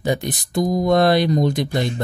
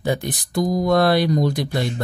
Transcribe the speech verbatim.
That is two y multiplied by